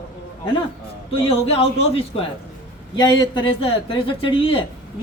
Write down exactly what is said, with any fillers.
है ना। तो ये हो गया आउट ऑफ स्क्वायर, या ये तिरसठ तिरसठ चढ़ी हुई है